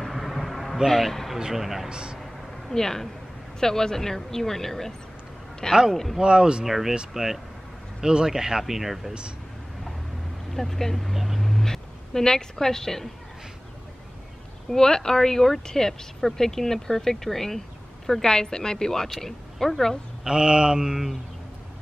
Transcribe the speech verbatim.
but it was really nice. Yeah. So it wasn't ner you weren't nervous to ask I, him. Well, I was nervous, but it was like a happy nervous. That's good. Yeah. The next question. What are your tips for picking the perfect ring for guys that might be watching? Or girls? Um,